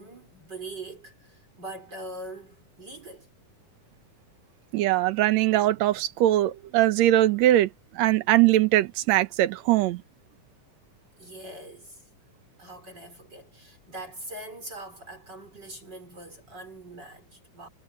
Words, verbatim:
break, but um legal. Yeah, running out of school, uh, zero guilt, and unlimited snacks at home. Yes, how can I forget? That sense of accomplishment was unmatched. Wow.